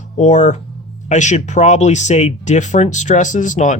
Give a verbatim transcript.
or I should probably say different stresses, not